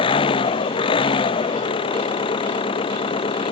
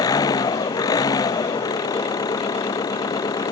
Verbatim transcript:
(no speech)